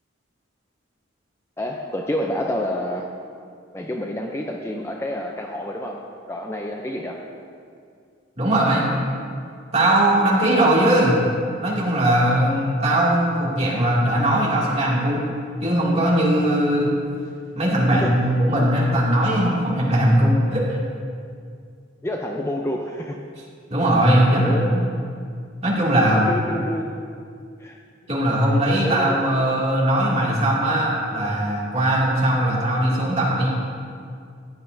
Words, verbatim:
À, tuần trước mày bảo tao là mày chuẩn bị đăng ký tập gym ở cái ờ, căn hộ rồi đúng không? Rồi hôm nay đăng ký gì vậy? Đúng rồi, tao đăng ký rồi chứ. Nói chung là tao thuộc dạng là đã nói thì tao sẽ làm luôn, chứ không có như mấy thằng bạn của mình á, toàn nói không thèm làm luôn. Với là thằng bu bu luôn. Đúng rồi, nói chung là chung là hôm đấy tao ờ, nói mày xong á là qua hôm sau là tao đi xuống tập đi.